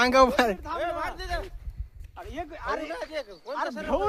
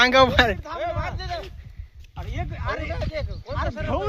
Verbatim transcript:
अंगावर अरे एक अरे अरे